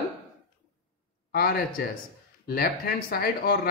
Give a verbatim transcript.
R H S. Left hand side or